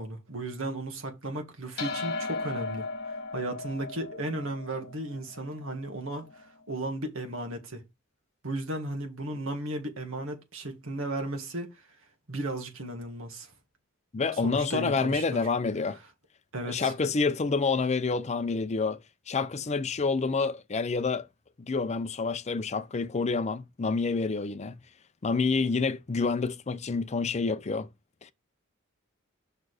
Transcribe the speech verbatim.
onu. Bu yüzden onu saklamak Luffy için çok önemli. Hayatındaki en önem verdiği insanın hani ona olan bir emaneti. Bu yüzden hani bunu Nami'ye bir emanet bir şeklinde vermesi birazcık inanılmaz. Ve ondan Sonuçta sonra vermeye de yıkılmışlar. devam ediyor. Evet. Şapkası yırtıldı mı ona veriyor, o tamir ediyor. Şapkasına bir şey oldu mu yani, ya da diyor ben bu savaşta bu şapkayı koruyamam. Nami'ye veriyor yine. Nami'yi yine güvende tutmak için bir ton şey yapıyor.